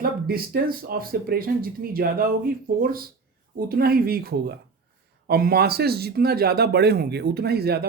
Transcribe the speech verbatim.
मतलब distance of separation जितनी ज़्यादा होगी फोर्स उतना ही वीक होगा, और मासेस जितना ज़्यादा बड़े होंगे उतना ही ज़्यादा